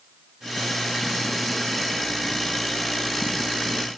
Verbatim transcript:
(no speech)